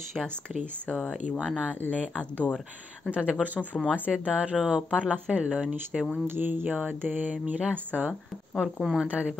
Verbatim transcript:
și a scris Ioana, le ador. Într-adevăr sunt frumoase, dar par la fel, niște unghii de mireasă. Oricum, într-adevăr,